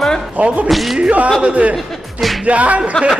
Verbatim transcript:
พร้อมกับผีมาเลยจิตยาน